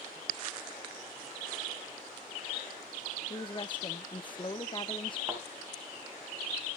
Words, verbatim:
He's resting and slowly gathering strength.